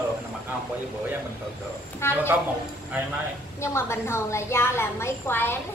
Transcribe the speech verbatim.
mà con bữa bữa mình tự tự nhưng mà có một ai mai nhưng mà bình thường là do là mấy quán